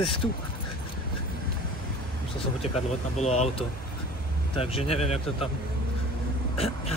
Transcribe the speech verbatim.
cestu. Musel som utekať, lebo tam bolo auto. Takže neviem, jak to tam